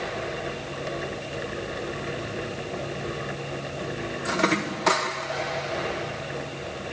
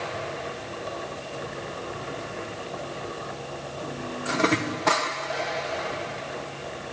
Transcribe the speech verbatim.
(no speech)